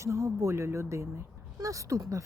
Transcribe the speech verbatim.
болю людини. Наступна